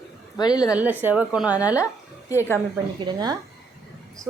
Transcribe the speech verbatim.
வெளியில் நல்லா செவக்கணும், அதனால் தீயை கம்மி பண்ணிக்கிடுங்க.